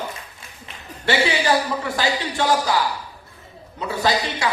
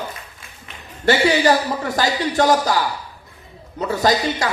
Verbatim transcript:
देखिए मोटरसाइकिल चलता, मोटरसाइकिल का